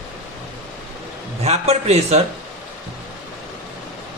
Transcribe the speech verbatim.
Vapor pressure